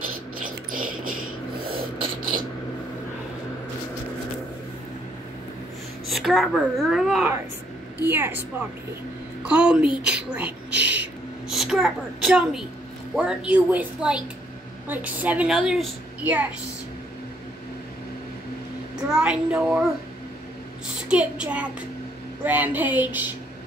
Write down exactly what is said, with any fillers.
Scrubber, you're alive. Yes, Mommy. Call me Trench. Scrubber, tell me, weren't you with like, like seven others? Yes. Grindor, Skipjack, Rampage,